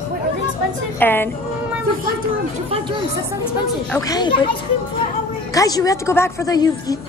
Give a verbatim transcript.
Wait, are they expensive? And oh, my for five dirhams, for five dirhams, that's not expensive. Okay, but ice cream for our... guys, you have to go back for the you. you